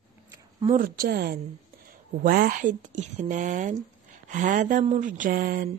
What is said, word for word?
مرجان. واحد اثنان، هذا مرجان.